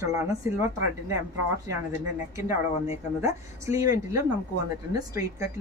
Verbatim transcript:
Silver ത്രെഡിന്റെ embroidery ആണ് ഇതിന്റെ നെക്കിന്റെ അവിടെ വന്നേക്കുന്നത്. സ്ലീവ് എൻഡിലും നമുക്ക് വന്നിട്ടുണ്ട് സ്ട്രെയിറ്റ് കട്ട്